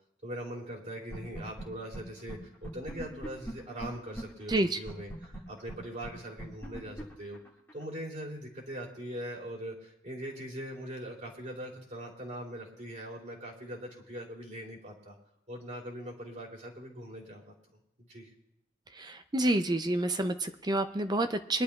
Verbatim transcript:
तो मेरा मन करता है कि नहीं, आप थोड़ा-सा जैसे होता है ना कि आप थोड़ा जैसे आराम कर सकते हो जी, जी। छुट्टियों में, अपने परिवार के साथ कहीं घूमने जा सकते हो। तो मुझे इन सारी दिक्कतें आती है और इन ये चीज़ें मुझे ल काफ़ी ज़्यादा तना तनाव में रखती है और मैं काफ़ी ज़्यादा छुट्टियाँ कभी ले नहीं पाता और ना कभी मैं परिवार के साथ कभी घूमने जा पाता हूँ। जी। जी, जी, जी, मैं समझ सकती हूँ। आपने बहुत अच्छे